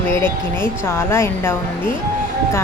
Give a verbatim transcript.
వేడెక్కినాయి, చాలా ఎండ ఉంది.